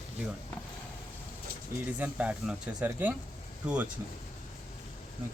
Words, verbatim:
ఇదిగోండి ఈ design pattern వచ్చేసరికి టూ వచ్చినాయి.